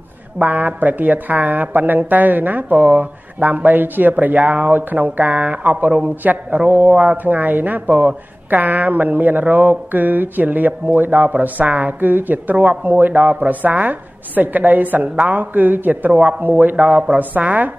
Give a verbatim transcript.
บาดประเกียธาปนังเตอร์นะปอดามใบเชียประยาวขนมกาอบรมจัดรัวทั้งไงนะปอกามันเมียนโรคคือจิเลียบมวยดอประสาคือจิตรวบมวยดอประสาสิกระไดสันดอคือจิตรวบมวยดอประสา